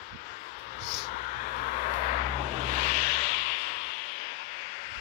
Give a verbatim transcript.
(no speech)